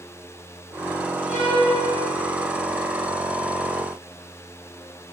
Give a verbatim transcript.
(no speech)